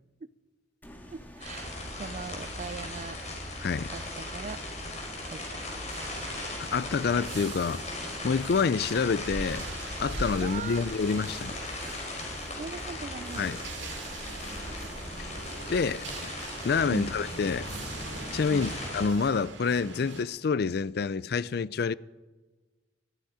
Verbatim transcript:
その歌がはい。あったからっていうか、もう行く前に調べて、あったので無人で降りましたね。なるほど。はい。で、ラーメン食べて、ちなみに、あの、まだこれ全体、ストーリー全体の最初のいち割